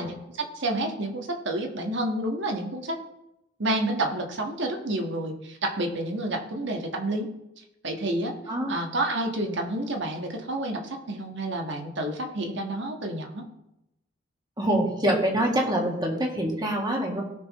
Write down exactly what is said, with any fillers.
những cuốn sách self-help, những cuốn sách tự giúp bản thân đúng là những cuốn sách mang đến động lực sống cho rất nhiều người, đặc biệt là những người gặp vấn đề về tâm lý. Vậy thì á, Ờ. ờ, có ai truyền cảm hứng cho bạn về cái thói quen đọc sách này hông? Hay là bạn tự phát hiện ra nó từ nhỏ? Ồ, giờ phải nói chắc là mình tự phát hiện ra quá bạn ơi.